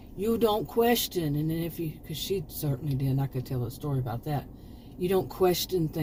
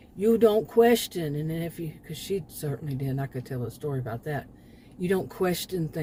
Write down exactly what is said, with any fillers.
You don't question, and if you, because she certainly did, I could tell a story about that. You don't question things.